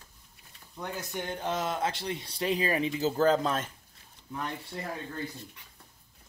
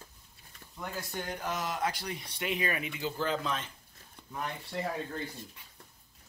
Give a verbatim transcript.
Like I said, uh, actually, stay here. I need to go grab my knife. Say hi to Grayson.